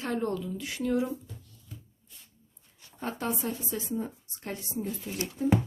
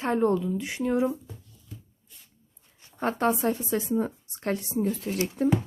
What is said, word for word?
yeterli olduğunu düşünüyorum. Hatta sayfa sayısını, kalitesini gösterecektim.